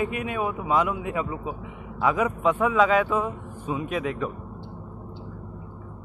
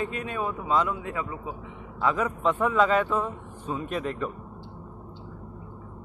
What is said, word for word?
ही नहीं वो तो मालूम नहीं आप लोग को। अगर पसंद लगाए तो सुन के देख दो।